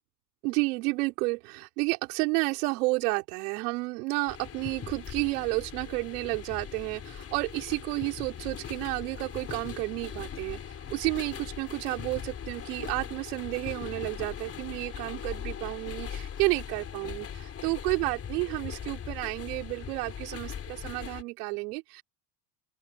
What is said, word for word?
जी, जी, बिल्कुल। देखिए, अक्सर ना ऐसा हो जाता है, हम ना अपनी खुद की ही आलोचना करने लग जाते हैं और इसी को ही सोच-सोच के ना आगे का कोई काम कर नहीं पाते हैं। उसी में ही कुछ ना कुछ आप बोल सकते हो कि आत्मसंदेह होने लग जाता है कि मैं ये काम कर भी पाऊँगी या नहीं कर पाऊँगी। तो कोई बात नहीं, हम इसके ऊपर आएँगे, बिल्कुल आपकी समस्या का समाधान निकालेंगे।